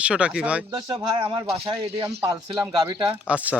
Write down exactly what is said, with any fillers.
উদ্দেশ্যটা কি ভাই? উদ্দেশ্য ভাই আমার বাসায় এটি আমি পালছিলাম গাবিটা। আচ্ছা